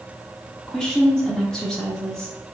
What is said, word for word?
Questions and exercises.